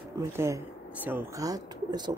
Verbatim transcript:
Como é que é? Esse é um rato? Eu sou